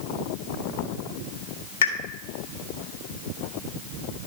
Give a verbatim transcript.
(no speech)